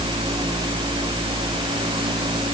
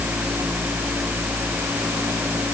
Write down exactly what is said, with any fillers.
(no speech)